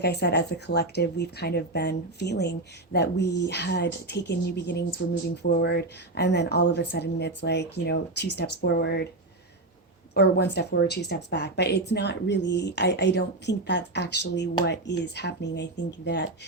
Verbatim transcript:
Like I said, as a collective, we've kind of been feeling that we had taken new beginnings, we're moving forward, and then all of a sudden it's like, you know, two steps forward, or one step forward, two steps back. But it's not really, I, I don't think that's actually what is happening. I think that